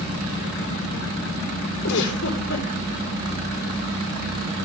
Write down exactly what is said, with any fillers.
(no speech)